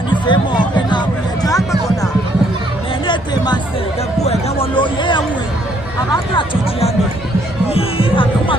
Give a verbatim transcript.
Ni femo ina ya jamba kona. Nene te mase da buwe da wolo ye ya mwe. Abaka tuji ane. Ni akuma